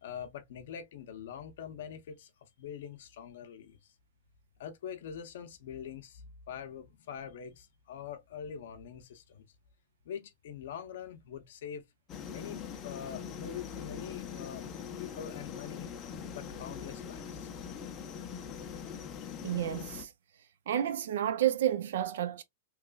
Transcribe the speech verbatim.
uh, but neglecting the long term benefits of building stronger leaves. Earthquake resistance buildings, fire, fire breaks, or early warning systems, which in long run would save many, uh, many, many uh, people and money, but countless lives. Yes. And it's not just the infrastructure.